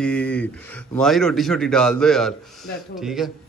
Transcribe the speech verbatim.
माही रोटी छोटी डाल दो यार, ठीक है।